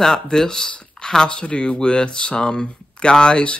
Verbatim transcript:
Now, this has to do with some guys